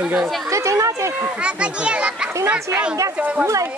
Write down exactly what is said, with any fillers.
請請多次，請多次啊！而家再鼓勵。